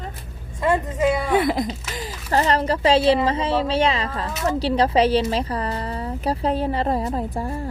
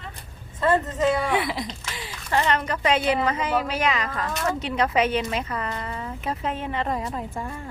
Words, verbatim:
เชิญเซลเราทำกาแฟเย็นมาให้แม่ย่าค่ะคนกินกาแฟเย็นไหมคะกาแฟเย็นอร่อยอร่อยจ้า